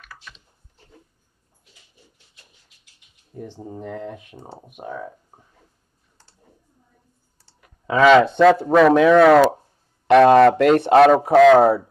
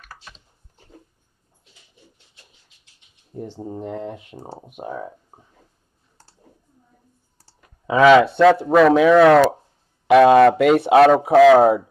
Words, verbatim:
is Nationals. All right. All right, Seth Romero, uh, base auto card.